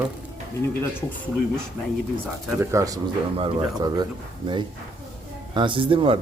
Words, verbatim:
Benimkiler çok suluymuş. Ben yedim zaten. Bir de karşımızda Ömer var tabii. Ney? Ha sizde mi var?